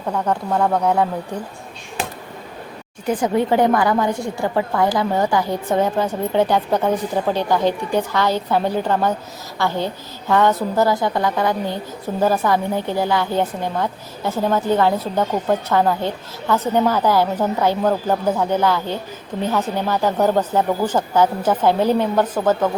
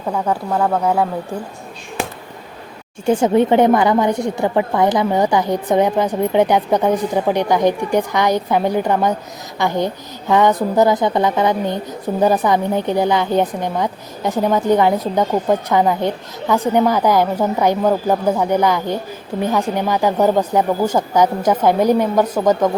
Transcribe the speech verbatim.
कलाकार तुम्हाला बघायला मिळतील. तिथे सगळीकडे मारामारीचे चित्रपट पाहायला मिळत आहेत. सगळ्या सगळीकडे त्याच प्रकारचे चित्रपट येत आहेत. तिथेच हा एक फॅमिली ड्रामा आहे. ह्या सुंदर अशा कलाकारांनी सुंदर असा अभिनय केलेला आहे या सिनेमात. या सिनेमातली गाणीसुद्धा खूपच छान आहेत. हा सिनेमा आता ॲमेझॉन प्राईमवर उपलब्ध झालेला आहे. तुम्ही हा सिनेमा आता घर बसल्या बघू शकता. तुमच्या फॅमिली मेंबर्ससोबत बघू